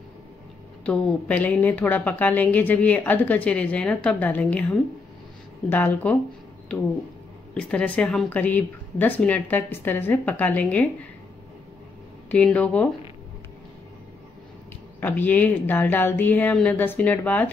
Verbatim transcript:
तो पहले इन्हें थोड़ा पका लेंगे। जब ये अध कच्चे रह जाए ना तब डालेंगे हम दाल को। तो इस तरह से हम करीब दस मिनट तक इस तरह से पका लेंगे टिंडों को। अब ये दाल डाल दी है हमने दस मिनट बाद।